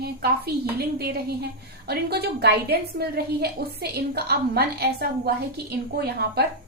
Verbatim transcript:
हैं, काफी हीलिंग दे रहे हैं और इनको जो गाइडेंस मिल रही है उससे इनका अब मन ऐसा हुआ है कि इनको यहाँ पर